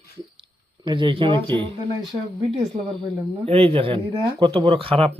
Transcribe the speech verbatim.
এই যে এখানে কি এইসব বিটিএস লাভার পাইলাম না, এই দেখেন কত বড় খারাপ